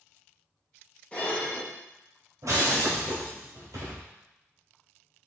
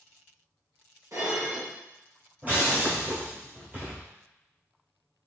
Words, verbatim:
(no speech)